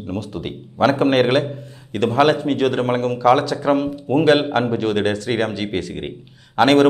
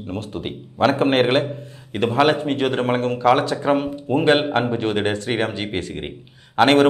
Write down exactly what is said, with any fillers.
நமஸ்துதி. வணக்கம் நேயர்களே, இது மகாலட்சுமி ஜோதிடம் வழங்கும் காலச்சக்கரம். உங்கள் அன்பு ஜோதிடர் ஸ்ரீராம்ஜி பேசுகிறேன். அனைவரும்